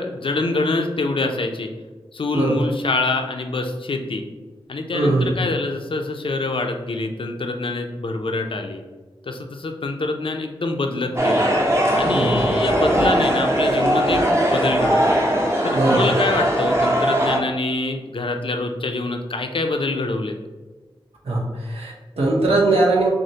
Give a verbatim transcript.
जडण-घडणच तेवढे असायचे. चूल-मूल, बरोबर. शाळा आणि बस शेती आणि हं, त्यानंतर काय हं. झालं जसं-जसं शहरं वाढत गेली, तंत्रज्ञानात भरभराट आली. तसं-तसं तंत्रज्ञान एकदम बदलत गेलं आणि या बदलाने ना आपल्या जीवनातही खूप बदल घडवले. तर तुम्हाला काय बरोबर. वाटतं तंत्रज्ञानाने घरातल्या रोजच्या जीवनात काय-काय बदल घडवलेत? हां. तंत्रज्ञानाने